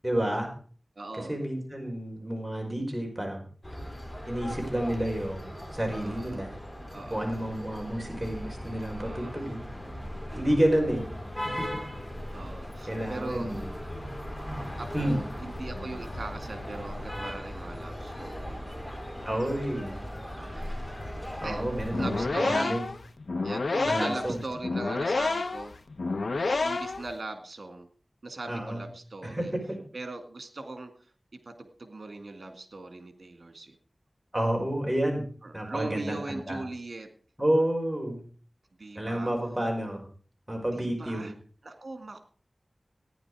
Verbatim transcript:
'Di ba? Oo. Kasi minsan yung mga D-J parang iniisip lang nila yung sarili nila, kung ano Oo. mang mga musika yung gusto nilang patugtugin. Hindi gano'n, eh. Oo, Kailangan pero hmm. ako, hindi ako yung ikakasal pero hangga't maaari mga love song. Uy. Kahit Oo, meron love akong story, maraming 'yan kahit mga love na-love song. story na nga nasabi ko, imbis na love song, nasabi ko Oo. love story, pero gusto kong ipatugtog mo rin yung love story ni Taylor Swift. Oo, ayan, R napakagandang Romeo and kanta. Juliet. Oh, 'Di talagang ba? mapapano, 'Di ba? mapabitiw. Naku, mak